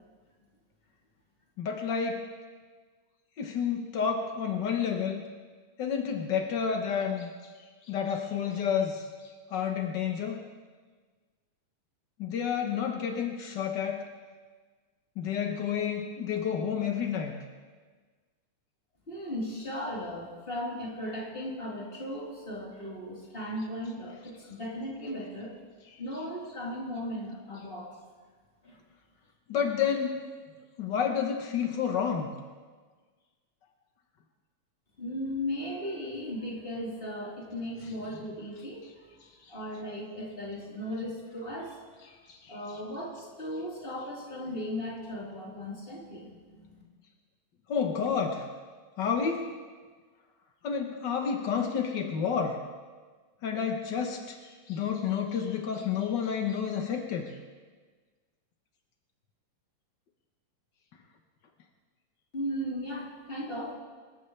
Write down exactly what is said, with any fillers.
But like, if you talk on one level, isn't it better than that our soldiers aren't in danger? They are not getting shot at. They are going. They go home every night. Hmm, sure. uh, From a protecting our troops uh, to standpoint, uh, it's definitely better. No one's coming home in a box. But then, why does it feel so wrong? Maybe because uh, it makes war too easy, or like if there is no risk to us, uh, what's to stop us from being at uh, war constantly? Oh God, are we? I mean, are we constantly at war? And I just don't notice because no one I know is affected. Hmm, yeah, kind of.